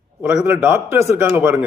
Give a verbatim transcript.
உலகத்துல டாக்டர்ஸ் இருக்காங்க பாருங்க.